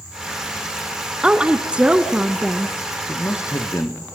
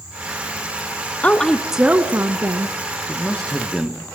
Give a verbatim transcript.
Oh, I don't want them. It must have been.